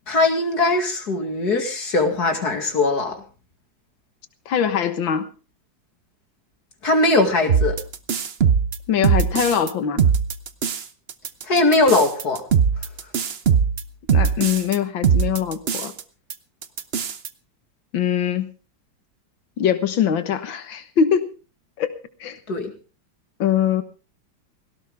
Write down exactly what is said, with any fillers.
它应该属于神话传说了。他有孩子吗？他没有孩子。没有孩子，他有老婆吗？他也没有老婆。那嗯，没有孩子，没有老婆。嗯，也不是哪吒。对。嗯，